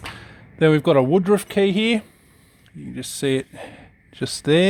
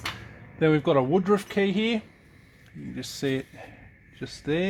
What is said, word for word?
Then we've got a Woodruff key here. You can just see it just there.